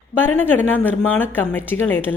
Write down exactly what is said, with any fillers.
ഭരണഘടനാ നിർമ്മാണ കമ്മിറ്റികൾ ഏതെല്ലാം?